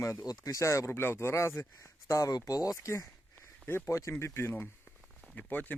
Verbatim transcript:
От кліща я обробляв два рази, ставив полоски і потім біпіном. І потім